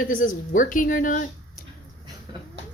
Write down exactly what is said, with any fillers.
if this is working or not.